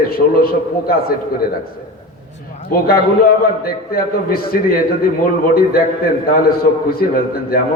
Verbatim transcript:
ষোলোশো পোকা সেট করে রাখছে। পোকাগুলো আবার দেখতে এত বিশ্রী, যদি মূল বডি দেখতেন তাহলে চোখ খুশি ফেলতেন। যেমন